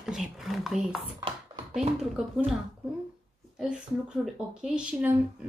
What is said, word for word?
le probez. Pentru că până acum sunt lucruri ok și le-am